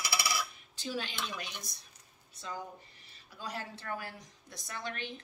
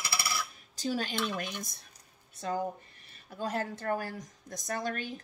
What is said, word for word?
tuna anyways. So I'll go ahead and throw in the celery.